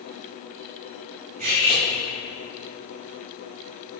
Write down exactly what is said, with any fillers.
(no speech)